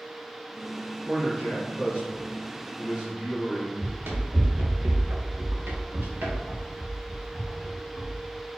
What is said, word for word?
Corner jack plus with jewelry.